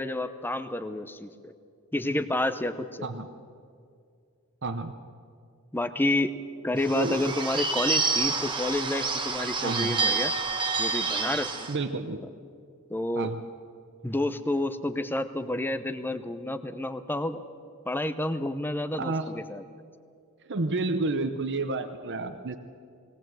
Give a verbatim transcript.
जब आप काम करोगे उस चीज पे किसी के पास या खुद से। हाँ हाँ हाँ हाँ बाकी करी बात अगर तुम्हारे कॉलेज की, तो कॉलेज लाइफ तो तुम्हारी चल हाँ रही है हाँ बढ़िया, वो भी बनारस में। बिल्कुल बिल्कुल। हाँ तो दोस्तों वोस्तों के साथ तो बढ़िया है, दिन भर घूमना फिरना होता होगा, पढ़ाई कम घूमना ज्यादा दोस्तों के हाँ, साथ। बिल्कुल बिल्कुल, ये बात आपने